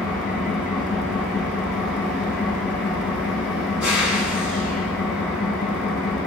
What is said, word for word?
(no speech)